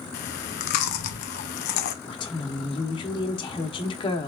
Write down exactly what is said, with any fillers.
Pretend I'm a usually intelligent girl.